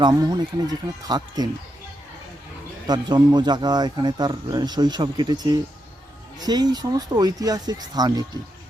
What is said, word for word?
রামমোহন এখানে যেখানে থাকতেন, তার জন্ম জায়গা, এখানে তার শৈশব কেটেছে, সেই সমস্ত ঐতিহাসিক স্থান এটি।